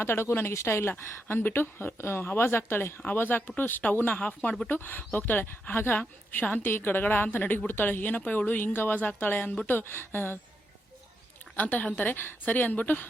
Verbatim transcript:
ಮಾತಾಡೋಕ್ಕೂ ನನಗೆ ಇಷ್ಟ ಇಲ್ಲ ಅಂದ್ಬಿಟ್ಟು ಆವಾಜ್ ಹಾಕ್ತಾಳೆ. ಆವಾಜ್ ಹಾಕ್ಬಿಟ್ಟು ಸ್ಟವ್ನ ಆಫ್ ಮಾಡಿಬಿಟ್ಟು ಹೋಗ್ತಾಳೆ. ಆಗ ಶಾಂತಿ ಗಡಗಡ ಅಂತ ನಡಿಗ್ಬಿಡ್ತಾಳೆ. ಏನಪ್ಪ ಇವಳು ಹಿಂಗೆ ಆವಾಜ್ ಹಾಕ್ತಾಳೆ ಅಂದ್ಬಿಟ್ಟು ಅಂತ ಅಂತಾರೆ. ಸರಿ ಅಂದ್ಬಿಟ್ಟು